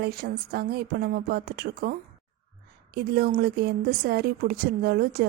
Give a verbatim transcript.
Collections தாங்க இப்போ நம்ம பார்த்துட்ருக்கோம். இதில் உங்களுக்கு எந்த saree பிடிச்சிருந்தாலும்